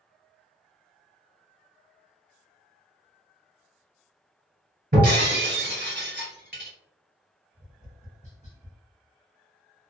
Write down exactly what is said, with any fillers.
(no speech)